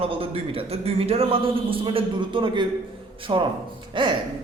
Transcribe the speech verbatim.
বলতে দুই মিটার, তো দুই মিটারের মাধ্যমে বুঝতে পারি এটা দূরত্ব নাকি সরণ। হ্যাঁ,